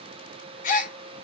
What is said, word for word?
(no speech)